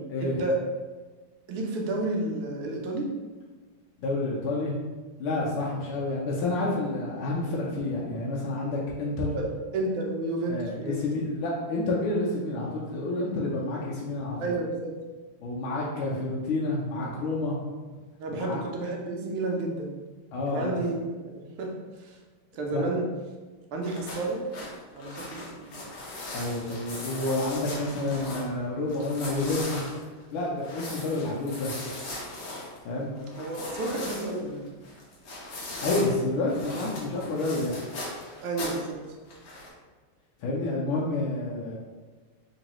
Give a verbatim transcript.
انت ليك في الدوري ال- الايطالي؟ الدوري الايطالي؟ لا صح مش قوي يعني، بس انا عارف ال- اهم فرق فيه يعني، يعني مثلا عندك انتر، انتر ويوفنتوس اي سي وكده. ميلان. لا انتر ميلان، اي سي ميلان على طول تقول انتر يبقى معاك اي سي ميلان على طول. ايوه بالظبط. ومعاك فيورنتينا، معاك روما. انا بحب مع كنت بحب اي سي ميلان جدا. كان اه عندي بس. كان لا زمان عندي حصاله على خط. او وعندك مثلا روما قلنا يوفنتوس. لا ده اسم الدوري العجوز ده، فاهم. هو بس هو كان حلو قوي برضه. ايوه بس دلوقتي مش عارف، مش اقوى دوري يعني. ايوه بالظبط. فاهمني. المهم